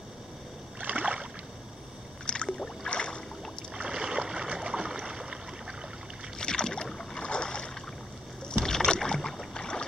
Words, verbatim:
(no speech)